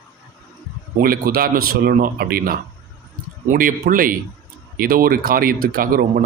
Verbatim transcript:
உங்களுக்கு உதாரணம் சொல்லணும் அப்படின்னா, உங்களுடைய பிள்ளை ஏதோ ஒரு காரியத்துக்காக ரொம்ப